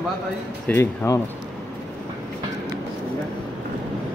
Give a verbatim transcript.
¿Bata ahí? Sí, vámonos.